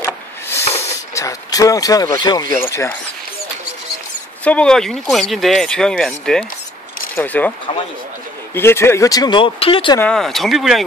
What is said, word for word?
자, 조용, 조용해봐. 조용 움직여봐, 조용. 서버가 육백육십 엠지인데 조용이면 안 돼. 자, 있어봐. 가만히 있어. 이게 조용, 이거 지금 너 풀렸잖아. 정비 불량이